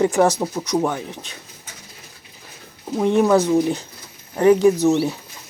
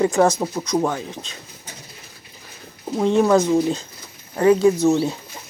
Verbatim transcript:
прекрасно почувають. Мої мазулі, регідзулі.